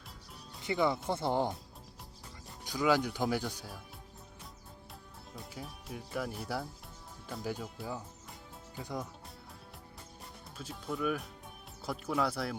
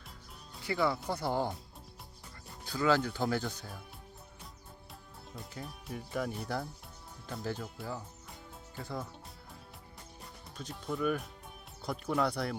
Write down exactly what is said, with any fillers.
키가 커서 줄을 한 줄 더 매줬어요. 이렇게 일 단, 이 단 일단 매줬고요. 그래서 부직포를 걷고 나서의